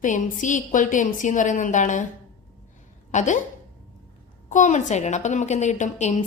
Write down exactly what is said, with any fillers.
ഇപ്പൊ M C equal to M C എന്ന് പറയുന്നത് എന്താണ്? അത് കോമൺ സൈഡാണ്. അപ്പൊ നമുക്ക് എന്ത് കിട്ടും? എം